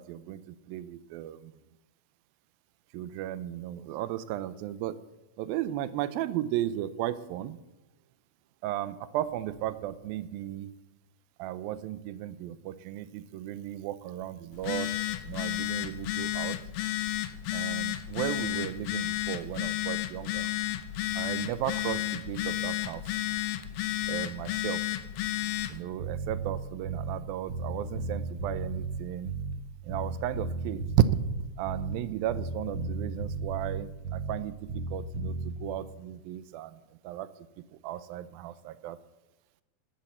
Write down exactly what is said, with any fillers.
you're going to play with um, children, you know, all those kind of things. But, but basically, my, my childhood days were quite fun. Um, apart from the fact that maybe I wasn't given the opportunity to really walk around a lot, you know, I didn't really go out. And where we were living before, when I was quite younger, I never crossed the gate of that house uh, myself, you know, except I was following an adult. I wasn't sent to buy anything, and I was kind of caged. And maybe that is one of the reasons why I find it difficult, you know, to go out these days and interact with people outside my house like that.